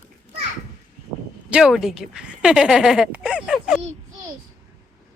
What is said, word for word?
જો ઉડી ગયું.